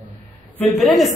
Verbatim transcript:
في البرين